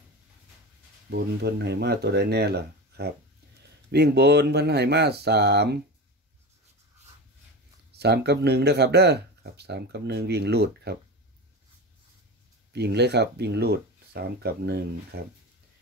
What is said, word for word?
บนเพิ่นให้มาตัวใดแน่ล่ะครับวิ่งบนเพิ่นให้มาสามสามกับหนึ่งนะครับเด้อครับสามกับหนึ่งวิ่งลูดครับวิ่งเลยครับวิ่งลูดสามกับหนึ่งครับ